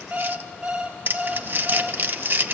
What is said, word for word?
(no speech)